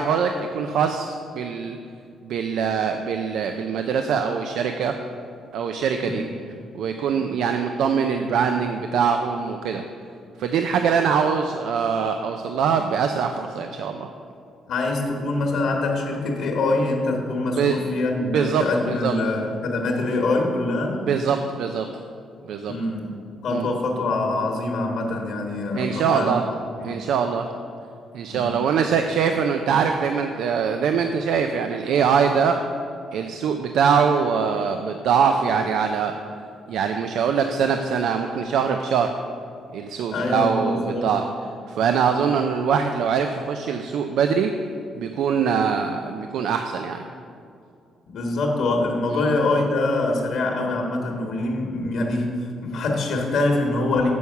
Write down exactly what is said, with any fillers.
حضرتك بيكون خاص بال... بال... بال... بالمدرسة أو الشركة أو الشركة دي، ويكون يعني متضمن البراندنج بتاعهم وكده. فدي الحاجة اللي أنا عاوز أوصل لها بأسرع فرصة إن شاء الله. عايز تكون مثلا عندك شركة اي اي انت تكون مسؤول فيها بالظبط بالظبط خدمات الاي اي كلها. بالظبط بالظبط بالظبط. خطوة خطوة عظيمة عامة يعني. إن شاء الله إن شاء الله إن شاء الله. وأنا شايف إنه أنت عارف دايما دايما أنت شايف يعني الاي اي ده السوق بتاعه بيتضاعف يعني على يعني مش هقول لك سنة بسنة، ممكن شهر بشهر السوق بتاعه بيتضاعف. فأنا أظن إن الواحد لو عرف يخش السوق بدري بيكون بيكون أحسن يعني. بالظبط. هو الموضوع الاي اي ده سريع قوي عامة، يعني محدش يختلف إن هو ليه